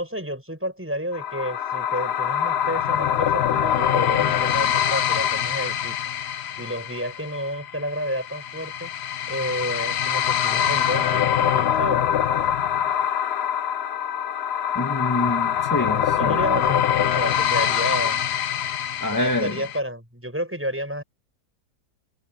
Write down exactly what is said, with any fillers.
no sé, yo soy partidario de que si te tienes más peso, más cosas, y los días que no esté la gravedad tan fuerte, eh, como que si mm, sí, sí. No haría más, te quedaría, a ver. Para, yo creo que yo haría más